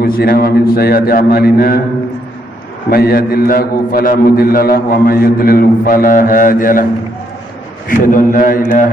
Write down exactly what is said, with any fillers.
أنفسنا ومن سيئات أعمالنا من يهد الله فلا مضل له ومن يضلل فلا هادي له أشهد أن لا إله